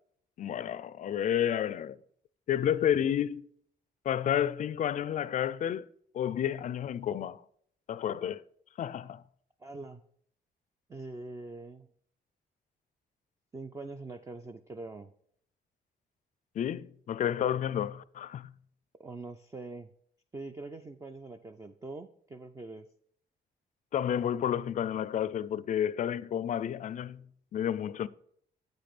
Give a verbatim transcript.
Bueno, a ver, a ver, a ver. ¿Qué preferís? ¿Pasar cinco años en la cárcel o diez años en coma? Está fuerte. Ala. Eh, cinco años en la cárcel, creo. ¿Sí? ¿No querés estar durmiendo? O no sé. Sí, creo que cinco años en la cárcel. ¿Tú qué prefieres? También voy por los cinco años en la cárcel porque estar en coma diez años me dio mucho.